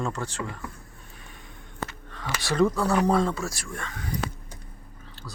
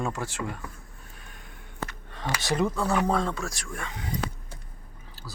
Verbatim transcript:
Працює. Абсолютно нормально працює.